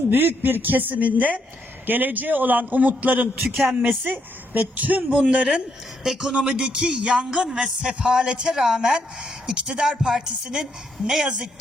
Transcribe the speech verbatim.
büyük bir kesiminde geleceğe olan umutların tükenmesi ve tüm bunların ekonomideki yangın ve sefalete rağmen iktidar partisinin ne yazık ki